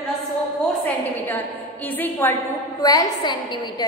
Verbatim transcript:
plus four centimeter is equal to twelve centimeter.